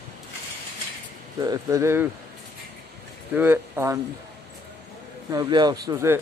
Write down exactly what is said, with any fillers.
that if they do do it and nobody else does it,